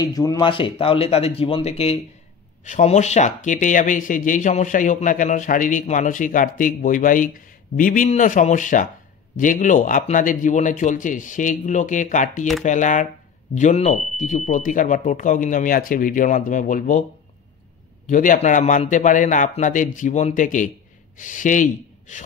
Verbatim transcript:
এই জুন মাসে, তাহলে তাদের জীবন থেকে সমস্যা কেটে যাবে। সে যেই সমস্যাই হোক না কেন, শারীরিক, মানসিক, আর্থিক, বৈবাহিক বিভিন্ন সমস্যা যেগুলো আপনাদের জীবনে চলছে সেইগুলোকে কাটিয়ে ফেলার জন্য কিছু প্রতিকার বা টোটকাও কিন্তু আমি আজকের ভিডিওর মাধ্যমে বলবো। যদি আপনারা মানতে পারেন, আপনাদের জীবন থেকে সেই